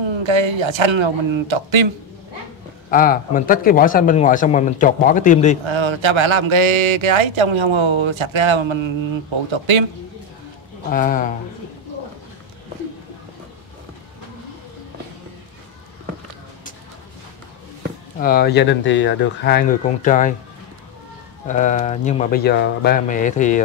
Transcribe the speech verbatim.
Cái vỏ xanh rồi mình chọt tim. À, mình tách cái vỏ xanh bên ngoài xong rồi mình chọt bỏ cái tim đi. Ờ, cho bà làm cái cái ấy trong không hồ sạch ra là mình phụ chọt tim. À. À, gia đình thì được hai người con trai. À, nhưng mà bây giờ ba mẹ thì